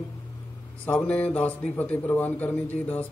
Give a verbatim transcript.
ਸਭ ਨੇ ਦਾਸ ਦੀ ਫਤਿਹ ਪ੍ਰਵਾਨ ਕਰਨੀ ਜੀ। ਦਾਸ